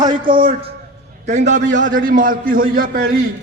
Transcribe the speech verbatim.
high court ਕਹਿੰਦਾ ਵੀ ਆ ਜਿਹੜੀ ਮਾਲਕੀ ਹੋਈ ਆ ਪੈਲੀ